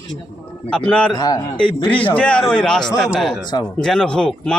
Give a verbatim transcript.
আপনার এই ব্রিজটা আর ওই রাস্তাটা যেন হোক।